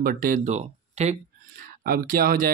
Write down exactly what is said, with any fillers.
बटे दो। ठीक, अब क्या हो जाएगा